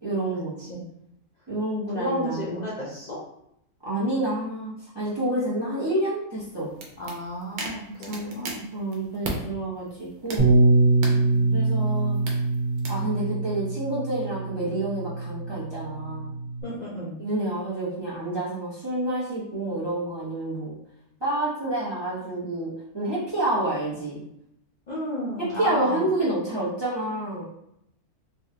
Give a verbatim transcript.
이런 거. 그치. 이런 그런 지 브랜드. 오래됐어? 아니, 나, 아니, 좀 오래됐나? 한 일 년 됐어. 아, 그렇구나. 어, 이번에 들어와가지고. 그래서, 아, 근데 그때 친구들이랑 그 메디용에 막 강가 있잖아. 이런데 와가지고 그냥 앉아서 막 술 마시고 이런 거 아니면 뭐, 바 같은 데 가가지고, 해피아워 알지? 음, 해피아워 아, 한국에는 잘 없잖아.